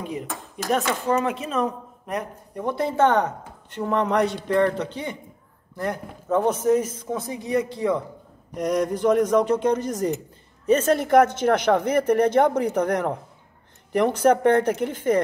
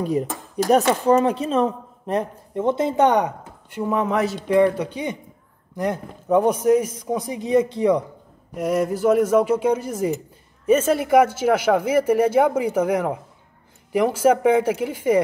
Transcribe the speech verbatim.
mangueira. E dessa forma aqui não, né? Eu vou tentar filmar mais de perto aqui, né? Para vocês conseguirem aqui, ó, é, visualizar o que eu quero dizer. Esse alicate de tirar chaveta, ele é de abrir, tá vendo, ó? Tem um que você aperta aqui, ele fecha.